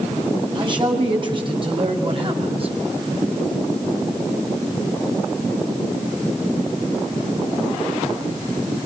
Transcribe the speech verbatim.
I shall be interested to learn what happens.